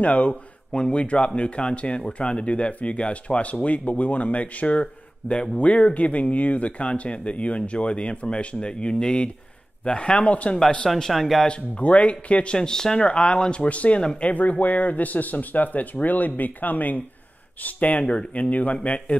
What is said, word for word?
know, when we drop new content, we're trying to do that for you guys twice a week, but we want to make sure that we're giving you the content that you enjoy, the information that you need. The Hamilton by Sunshine, guys, great kitchen, center islands. We're seeing them everywhere. This is some stuff that's really becoming standard in new,